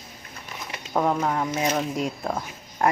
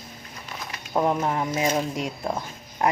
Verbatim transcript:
pa meron dito.